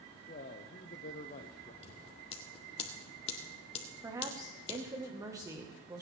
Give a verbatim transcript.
Perhaps infinite mercy will